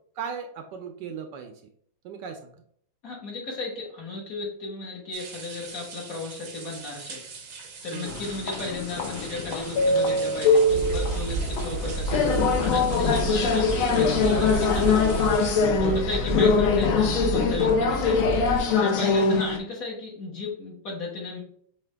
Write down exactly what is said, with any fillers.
काय आपण केलं पाहिजे? तुम्ही काय सांगाल? हां, म्हणजे कसं आहे, की अनोळखी व्यक्ती म्हणाल, की एखादा जर का आपला प्रवाससारखी बनणार असेल, तर हं. नक्कीच म्हणजे पहिल्यांदा आपण त्याच्या काही गोष्टी बघितल्या पाहिजेत, की बाबा तो व्यक्ती खरोखर कसा आहे. आता जसं टुरिस्ट टुरिस्ट वगैरे ठिकाण असतात. तो कसं आहे, की बॅकग्राऊंड येत नसतो, की कोणता व्यक्ती कसा आहे. तर पहिल्यांदा हां आणि कसं आहे, की जी पद्धतीने